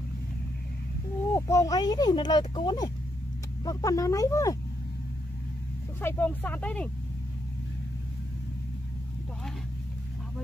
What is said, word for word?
ô pong ấy đi nó lời cuốn này bằng phần nào nấy thôi xài pong sạt đấy này